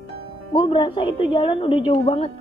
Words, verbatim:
Gue berasa itu jalan udah jauh banget.